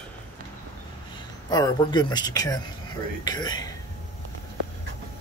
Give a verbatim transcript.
All right, we're good, Mister Ken. Great. Okay.